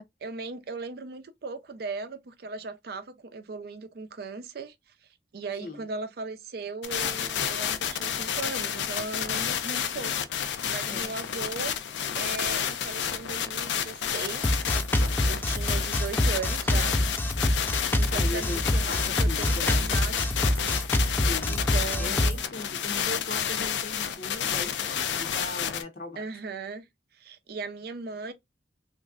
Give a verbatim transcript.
Eu, men- eu lembro muito pouco dela, porque ela já estava evoluindo com câncer. E aí, quando Sim. ela faleceu, eu, eu ainda tinha cinco anos, então eu não lembro muito pouco. Mas o meu avô, é, ele faleceu em dois mil e dezesseis, eu tinha dezoito anos já. Então, Ai, pra meu mim, Deus, foi uma passa coisa bem tudo. traumática. É, eu Então, nem tudo. Com dezoito anos eu já entendi tudo, aí já é traumático. aham. E a minha mãe